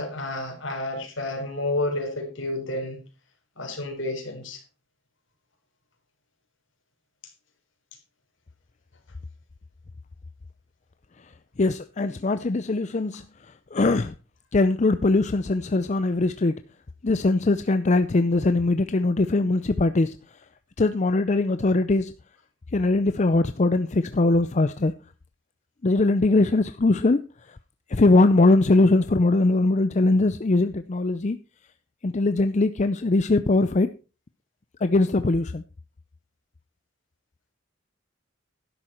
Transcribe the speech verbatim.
uh, are far more effective than assumptions. Yes, and smart city solutions can include pollution sensors on every street. These sensors can track changes and immediately notify municipalities. Without monitoring, authorities can identify hotspots and fix problems faster. Digital integration is crucial if we want modern solutions for modern environmental challenges. Using technology intelligently can reshape our fight against the pollution.